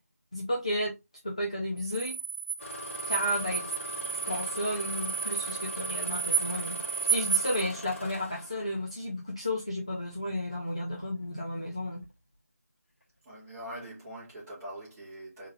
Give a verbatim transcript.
Dis pas que tu peux pas économiser quand ben, tu, tu consommes plus que ce que tu as réellement besoin. Tu sais, je dis ça, mais je suis la première à faire ça. Là. Moi aussi, j'ai beaucoup de choses que j'ai pas besoin dans mon garde-robe ou dans ma maison. Ouais, mais un des points que tu as parlé qui est peut-être